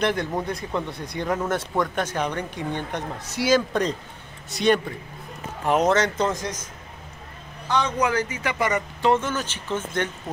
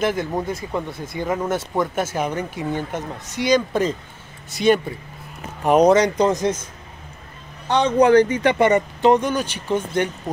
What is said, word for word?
del mundo es que cuando se cierran unas puertas se abren quinientas más, siempre, siempre. Ahora entonces, agua bendita para todos los chicos del pueblo.